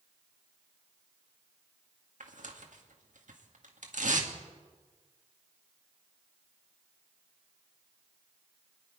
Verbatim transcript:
(no speech)